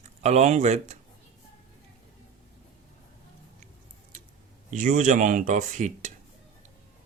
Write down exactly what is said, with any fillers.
along with huge amount of heat.